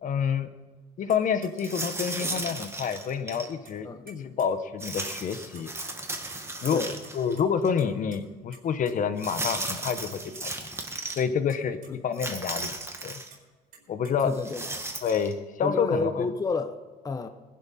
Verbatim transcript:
嗯，一方面是技术它更新换代很快，所以你要一直一直保持你的学习。如如果说你你不不学习了，你马上很快就会被淘汰，所以这个是一方面的压力。对，我不知道，对，对对销售可能都做了啊。